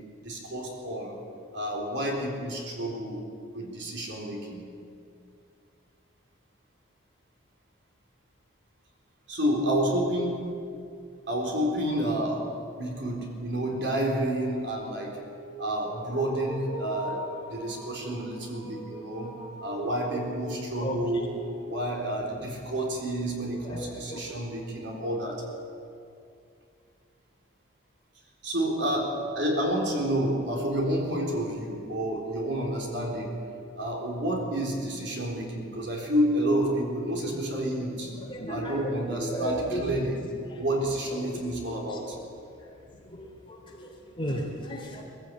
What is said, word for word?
discussed on uh, why people struggle with decision making. So I was hoping, I was hoping uh, we could, you know, dive in and like uh, broaden uh, the discussion a little bit. You know, uh, why people Okay. struggle, why uh, the difficulties when it comes to decision making and all that. So uh, I, I want to know, uh, from your own point of view or your own understanding, uh, what is decision making? Because I feel a lot of people, most especially youth, uh, don't understand clearly what decision making is all about. Hmm.